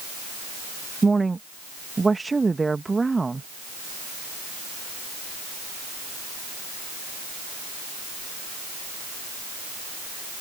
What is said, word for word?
Morning. Why, surely they are brown.